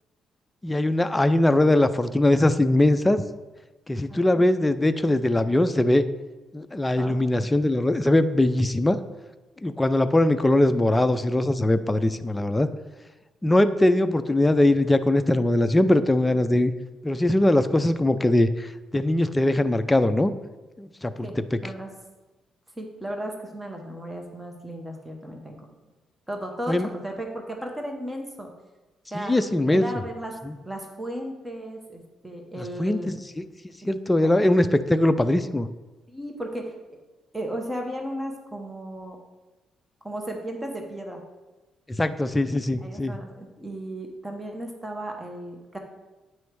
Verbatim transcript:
Y hay una, hay una rueda de la fortuna de esas inmensas que si tú la ves, de, de hecho desde el avión se ve la Ah, iluminación de la rueda, se ve bellísima. Y cuando la ponen en colores morados y rosas se ve padrísima, la verdad. No he tenido oportunidad de ir ya con esta remodelación, pero tengo ganas de ir. Pero sí es una de las cosas como que de, de niños te dejan marcado, ¿no? sí, Chapultepec. además, sí, la verdad es que es una de las memorias más lindas que yo también tengo. Todo, todo Oye, Chapultepec, porque aparte era inmenso. O sí es sea, era inmenso. ver las, Sí. las fuentes, este, Las fuentes, el, sí, sí es cierto, era, era un espectáculo padrísimo. sí, porque, eh, o sea, habían unas como, como serpientes de piedra. Exacto, sí, sí, sí, Ahí sí. estaban las- Y también estaba el castillo